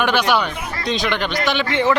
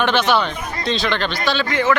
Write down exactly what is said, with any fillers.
বেচা হয় তিনশো টাকা পিস, তাহলে ওটা